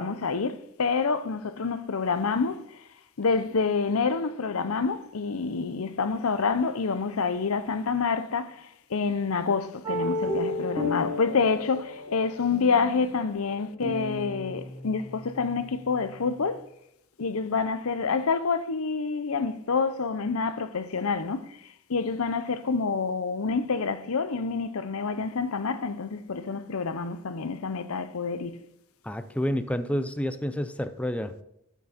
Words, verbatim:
vamos a ir, pero nosotros nos programamos, desde enero nos programamos y estamos ahorrando y vamos a ir a Santa Marta en agosto, tenemos el viaje programado. Pues de hecho es un viaje también que mi esposo está en un equipo de fútbol y ellos van a hacer, es algo así amistoso, no es nada profesional, ¿no? Y ellos van a hacer como una integración y un mini torneo allá en Santa Marta, entonces por eso nos programamos también esa meta de poder ir. Ah, qué bueno. ¿Y cuántos días piensas estar por allá?